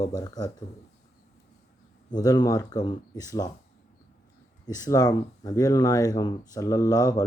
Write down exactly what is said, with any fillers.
வபரகாத்து. முதல் மார்க்கம் இஸ்லாம். இஸ்லாம் நபிகள் நாயகம் ஸல்லல்லாஹு